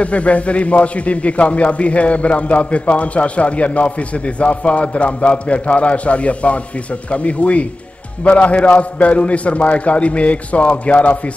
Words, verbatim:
में बेहतरीन मौशी टीम की कामयाबी है। बरामदात में पांच आशारिया नौ फीसद इजाफा, दरामदात में अठारह आशारिया पांच फीसद कमी हुई। बराह रास्त बैरूनी सरमायाकारी में एक सौ ग्यारह फीसद